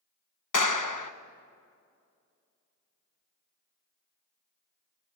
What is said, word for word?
(no speech)